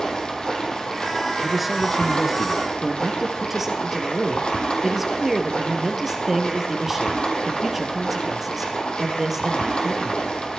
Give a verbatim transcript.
I decided to investigate. When active participation early, it is clear that the momentous thing is the issue, the future consequences of this and that happening.